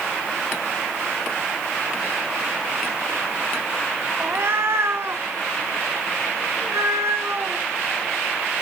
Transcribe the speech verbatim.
(no speech)